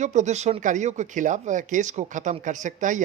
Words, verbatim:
जो प्रदर्शनकारियों के खिलाफ केस को खत्म कर सकता है।